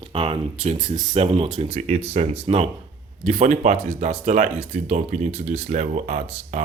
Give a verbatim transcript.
and twenty-seven or twenty-eight cents. Now, the funny part is that Stellar is still dumping into this level at uh,